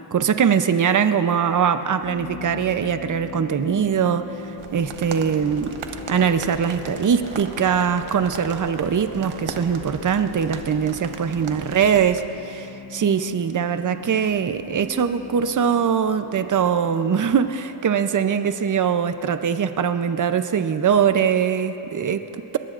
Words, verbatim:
cursos que me enseñaran cómo a, a planificar y a, y a crear el contenido, este, analizar las estadísticas, conocer los algoritmos, que eso es importante, y las tendencias pues en las redes. Sí, sí, la verdad que he hecho cursos de todo, que me enseñen, qué sé yo, estrategias para aumentar seguidores, eh,